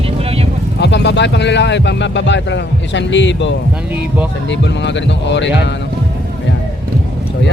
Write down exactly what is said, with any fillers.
Oh, pang babae, pang lalaki, pang babae talaga. Isang libo. Isang libo. Isang libo ng mga ganitong ore na ano.